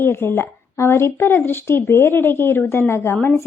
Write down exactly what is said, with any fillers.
ಇರಲಿಲ್ಲ. ಅವರಿಬ್ಬರ ದೃಷ್ಟಿ ಬೇರೆಡೆಗೆ ಇರುವುದನ್ನು ಗಮನಿಸಿ